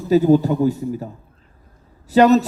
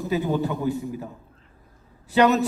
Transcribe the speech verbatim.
되지 못하고 있습니다. 시장은